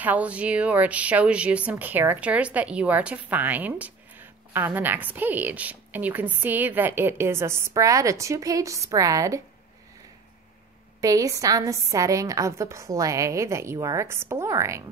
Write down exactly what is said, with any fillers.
tells you or it shows you some characters that you are to find on the next page. And you can see that it is a spread, a two-page spread based on the setting of the play that you are exploring.